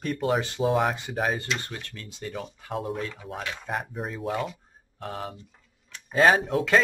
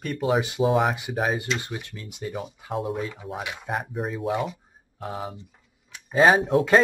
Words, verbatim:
people are slow oxidizers, which means they don't tolerate a lot of fat very well. Um, and okay.